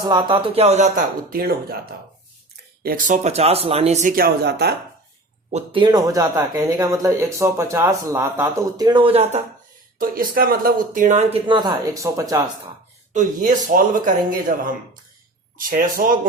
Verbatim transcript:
लाता तो क्या हो जाता, उत्तीर्ण हो जाता। एक सौ पचास लाने से क्या हो जाता, उत्तीर्ण हो जाता। कहने का मतलब एक सौ पचास लाता तो उत्तीर्ण हो जाता, तो इसका मतलब उत्तीर्णांक कितना था, एक सौ पचास था। तो ये सॉल्व करेंगे जब हम छह सौ